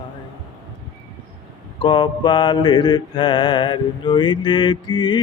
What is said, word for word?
কপালের ফের নইলে কি